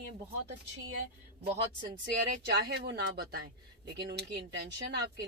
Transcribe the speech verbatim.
ये बहुत अच्छी है, बहुत सिंसियर है, चाहे वो ना बताएं, लेकिन उनकी इंटेंशन आपके